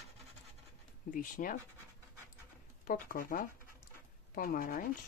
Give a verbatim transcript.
wiśnia, podkowa, pomarańcz,